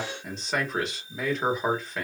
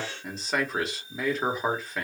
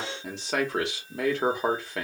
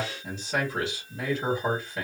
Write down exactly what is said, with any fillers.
and Cyprus made her heart faint.